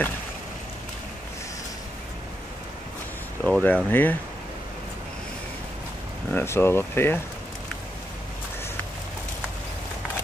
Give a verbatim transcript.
All down here, and that's all up here.